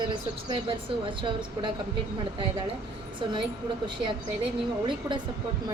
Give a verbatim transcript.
Subscribers watch hours ಕೂಡ complete ಮಾಡ್ತಾ ಇದ್ದಾಳೆ. ಸೊ ನನಗೆ ಕೂಡ ಖುಷಿ ಆಗ್ತಾ ಇದೆ. ನೀವು ಅವಳಿಗೆ ಕೂಡ ಸಪೋರ್ಟ್ ಮಾಡಿ.